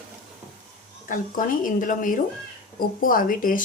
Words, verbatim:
కలుపుకొని ఇందులో మీరు ఉప్పు అవి టేస్ట్